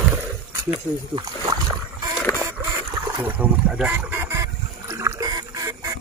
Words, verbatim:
Lihat di situ. Tuh, masih ada.